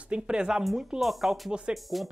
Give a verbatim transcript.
Você tem que prezar muito o local que você compra.